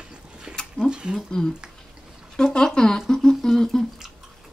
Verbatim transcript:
Mm-mm-mm. Mm-mm-mm. Mm-mm-mm.